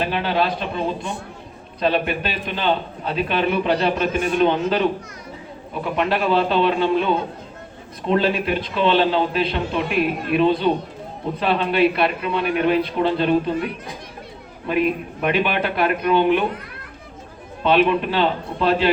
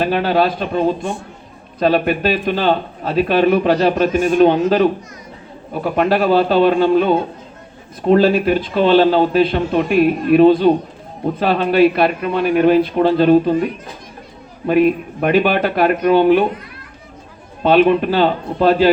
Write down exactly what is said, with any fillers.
తెలంగాణ రాష్ట్ర ప్రభుత్వం చాలా పెద్ద ఎత్తున అధికారులు ప్రజాప్రతినిధులు అందరూ ఒక పండగ వాతావరణంలో స్కూళ్ళని తెరుచుకోవాలన్న ఉద్దేశంతో ఈరోజు ఉత్సాహంగా ఈ కార్యక్రమాన్ని నిర్వహించుకోవడం జరుగుతుంది. మరి బడిబాట కార్యక్రమంలో పాల్గొంటున్న ఉపాధ్యాయులు